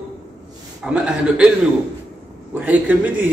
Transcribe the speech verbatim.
ama ahlu cilmigu waxay kamid